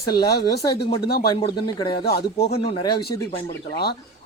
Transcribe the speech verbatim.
விவசாயத்துக்கு மட்டும்தான் பயன்படுத்துன்னு கிடையாது, அது போக இன்னும் நிறைய விஷயத்துக்கு பயன்படுத்தலாம்.